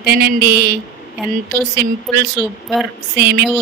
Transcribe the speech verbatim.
అంతేనండి, ఎంతో simple super సేమియా